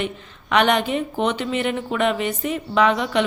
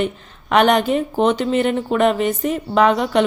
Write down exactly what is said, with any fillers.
అలాగే కొత్తిమీరను కూడా వేసి బాగా కలుపు